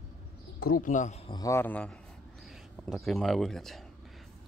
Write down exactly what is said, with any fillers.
Крупна, гарна. Такий має вигляд.